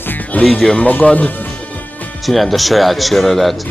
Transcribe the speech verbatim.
Légy önmagad, csináld a saját sörödet.